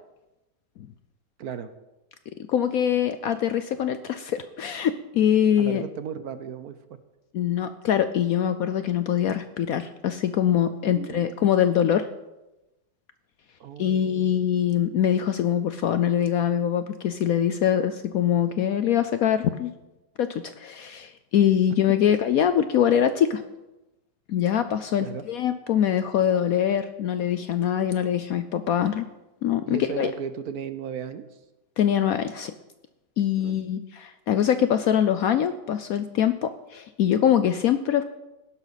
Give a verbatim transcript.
Claro. Como que aterricé con el trasero. Y aterrizaste muy rápido, muy fuerte. No, claro, y yo me acuerdo que no podía respirar, así como entre, como del dolor. Oh, Y me dijo así como, por favor, no le diga a mi papá, porque si le dice así como que le iba a sacar la chucha. Y yo me quedé callada porque igual era chica. Ya pasó el claro. tiempo, me dejó de doler, no le dije a nadie, no le dije a mis papás, no, me ¿Y quedé eso era callada. que tú tenías nueve años? Tenía nueve años, sí. Ah, Y la cosa es que pasaron los años, pasó el tiempo, y yo como que siempre